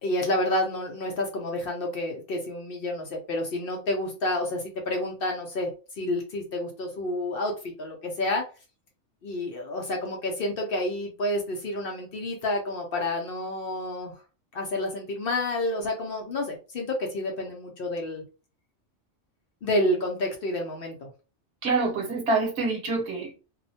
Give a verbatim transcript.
Y es la verdad, no no estás como dejando que que se humille o no sé, pero si no te gusta, o sea, si te pregunta, no sé, si si te gustó su outfit o lo que sea, y, o sea, como que siento que ahí puedes decir una mentirita como para no hacerla sentir mal, o sea, como, no sé, siento que sí depende mucho del del contexto y del momento. Claro, pues está este dicho que